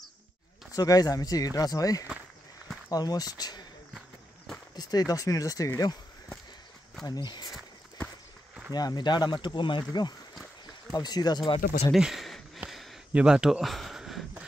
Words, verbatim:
So guys हामी चाहिँ हिँडिरहेको छौँ है, अलमोस्ट त्यस्तै दस मिनट जस्तो हिँड्यौँ। अनि यहाँ हामी डाँडामा टुप्पोमा आइपुग्यौँ। अब सिधा छ बाटो, पछाडि यो बाटो